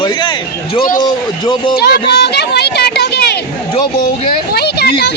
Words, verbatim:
जो बो जो बोगे वही काटोगे, जो बोगे वही काटोगे।